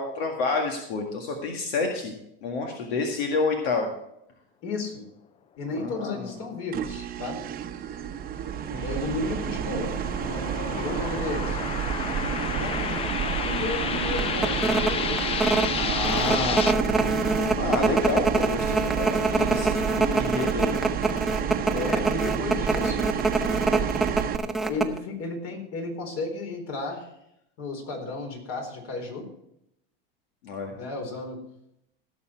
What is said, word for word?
pra vários, pô. Então só tem sete monstros desse e ele é o oitavo. Isso. E nem ah. todos eles estão vivos, tá? É um grupo de escolha. Ah, legal. Ele, ele, tem, ele consegue entrar no esquadrão de caça de Kaiju, né, usando